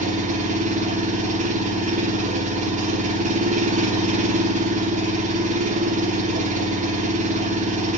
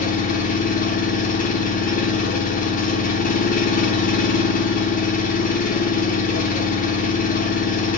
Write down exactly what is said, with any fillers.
(no speech)